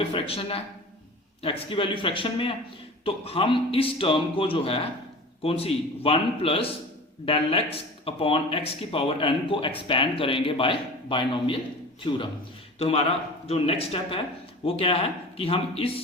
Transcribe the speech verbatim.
Fraction है, x की value fraction में है, तो हम इस टर्म को जो है कौन सी one plus del x upon x की पावर n को एक्सपैंड करेंगे बाय बायनोमियल थ्योरम। तो हमारा जो नेक्स्ट स्टेप है वो क्या है कि हम इस